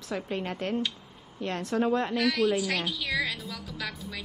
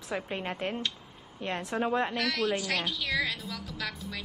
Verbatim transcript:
So, i-play natin. Yan. So, nawala na yung kulay niya.